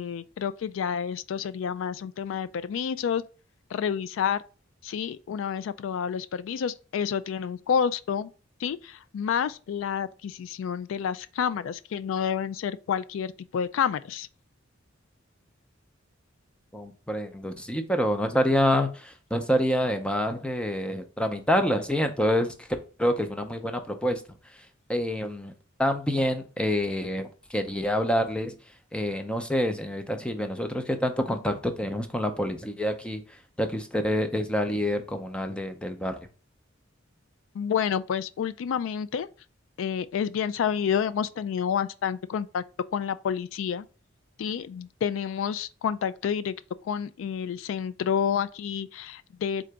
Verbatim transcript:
Eh, creo que ya esto sería más un tema de permisos, revisar, ¿sí? Una vez aprobados los permisos, eso tiene un costo, ¿sí? Más la adquisición de las cámaras, que no deben ser cualquier tipo de cámaras. Comprendo, sí, pero no estaría, no estaría de más eh, tramitarla, sí, entonces creo que es una muy buena propuesta. Em, también eh, quería hablarles, eh, no sé, señorita Silvia, nosotros qué tanto contacto tenemos con la policía aquí, ya que usted e- es la líder comunal de- del barrio. Bueno, pues últimamente eh, es bien sabido, hemos tenido bastante contacto con la policía, ¿sí? Tenemos contacto directo con el centro aquí